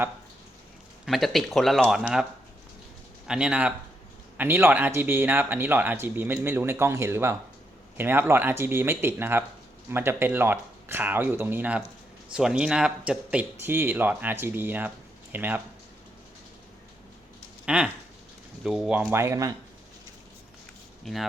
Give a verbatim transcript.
ครับมันจะติดคนละหลอดนะครับอันนี้นะครับอันนี้หลอด อาร์ จี บี นะครับอันนี้หลอด อาร์ จี บี ไม่ไม่รู้ในกล้องเห็นหรือเปล่าเห็นไหมครับหลอด อาร์ จี บี ไม่ติดนะครับมันจะเป็นหลอดขาวอยู่ตรงนี้นะครับส่วนนี้นะครับจะติดที่หลอด อาร์ จี บี นะครับเห็นไหมครับอ่ะดูวอร์มไว้กันบ้างนี่นะครับ